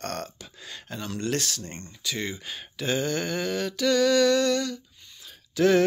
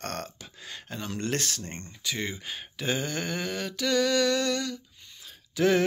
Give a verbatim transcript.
up and I'm listening to da da da